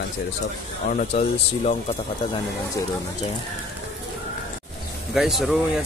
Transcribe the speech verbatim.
मान्छेहरू सब अरुणाचल शिलङ कता कता जाने मान्छेहरू हुनुहुन्छ यहाँ गाइसहरु। यहाँ